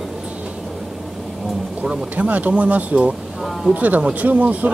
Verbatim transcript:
うん、これも手前と思いますよ。売ってたらもう注文する